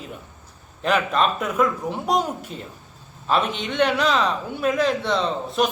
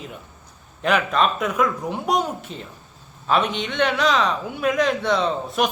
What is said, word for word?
ஏன்னா டாக்டர்கள் ரொம்ப முக்கியம். அவங்க இல்லைன்னா உண்மையில் இந்த